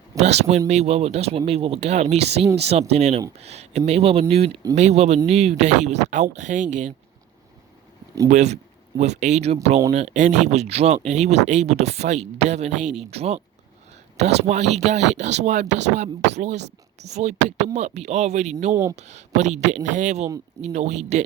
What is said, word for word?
That's when Mayweather. That's when Mayweather got him. He seen something in him, and Mayweather knew. Mayweather knew that he was out hanging with with Adrian Broner, and he was drunk, and he was able to fight Devin Haney drunk. That's why he got hit. That's why. That's why Floyd Floyd picked him up. He already knew him, but he didn't have him. You know, he didn't.